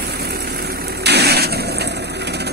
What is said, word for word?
(no speech)